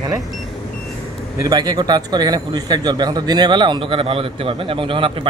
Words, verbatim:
এখানে যদি বাইকে কেউ টাচ করে এখানে পুলিশ লাইট জ্বলবে। এখন তো দিনের বেলা অন্ধকারে ভালো দেখতে পারবেন, এবং যখন আপনি